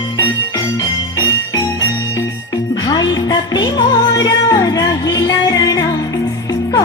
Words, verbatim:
भाई तपे मोरा राहिला रणा